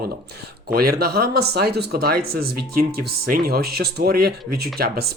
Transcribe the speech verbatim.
Колірна гамма сайту складається з відтінків синього, що створює відчуття безпеки